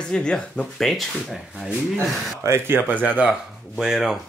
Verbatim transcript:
ali, ó, no pente. É, aí... Olha aqui, rapaziada, ó, o banheirão.